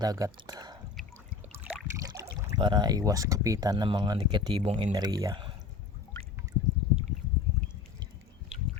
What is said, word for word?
dagat para iwas kapitan ng mga negatibong enerhiya.